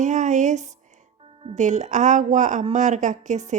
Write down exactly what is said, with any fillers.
es del agua amarga que se